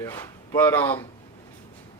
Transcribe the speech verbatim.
But um,